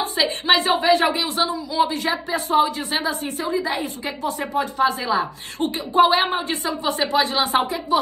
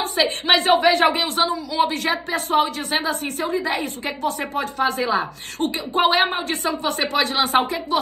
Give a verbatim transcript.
não sei, mas eu vejo alguém usando um objeto pessoal e dizendo assim, se eu lhe der isso, o que é que você pode fazer lá? O que, qual é a maldição que você pode lançar? O que é que você